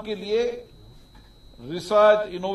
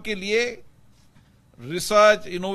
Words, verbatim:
के लिए research, innovation